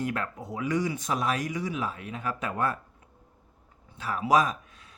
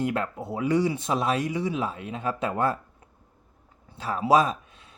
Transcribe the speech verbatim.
มีแบบโอ้โหลื่นสไลด์ลื่นไหลนะครับแต่ว่าถามว่า